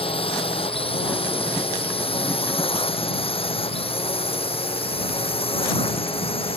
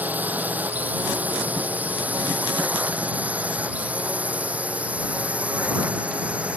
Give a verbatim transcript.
(no speech)